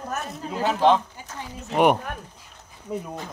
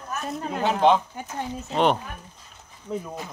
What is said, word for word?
โอ้ไม่รู้